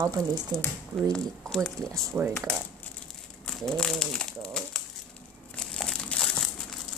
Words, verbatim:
Open this thing really quickly, I swear to God. There we go.